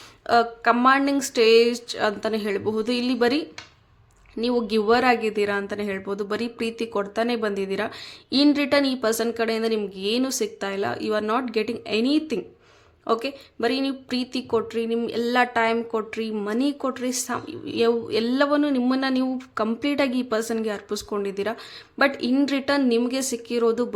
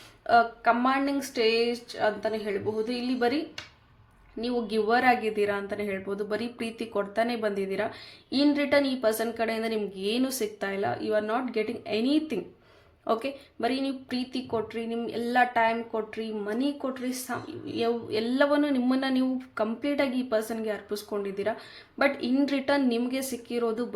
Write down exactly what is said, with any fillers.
Commanding stage ಅಂತಲೇ ಹೇಳಬಹುದು. ಇಲ್ಲಿ ಬರೀ ನೀವು ಗಿವರ್ ಆಗಿದ್ದೀರಾ ಅಂತಲೇ ಹೇಳ್ಬೋದು. ಬರೀ ಪ್ರೀತಿ ಕೊಡ್ತಾನೆ ಬಂದಿದ್ದೀರಾ. ಇನ್ ರಿಟರ್ನ್ ಈ ಪರ್ಸನ್ ಕಡೆಯಿಂದ ನಿಮ್ಗೆ ಏನೂ ಸಿಗ್ತಾ ಇಲ್ಲ. You are not getting anything. Okay, ಬರೀ ನೀವು ಪ್ರೀತಿ ಕೊಟ್ರಿ, ನಿಮ್ಮ ಎಲ್ಲ ಟೈಮ್ ಕೊಟ್ರಿ, ಮನಿ ಕೊಟ್ರಿ, ಸಮ್ ಎಲ್ಲವನ್ನು ನಿಮ್ಮನ್ನು ನೀವು ಕಂಪ್ಲೀಟಾಗಿ ಈ ಪರ್ಸನ್ಗೆ ಅರ್ಪಿಸ್ಕೊಂಡಿದ್ದೀರಾ. ಬಟ್ ಇನ್ ರಿಟರ್ನ್ ನಿಮಗೆ ಸಿಕ್ಕಿರೋದು